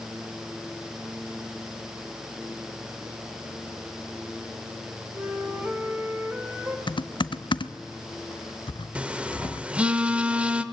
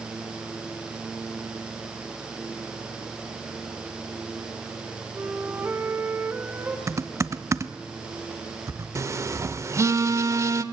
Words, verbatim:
(no speech)